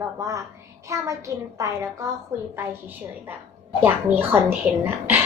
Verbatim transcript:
แบบว่าแค่มากินไปแล้วก็คุยไปเฉยๆแบบอยากมีคอนเทนต์อะ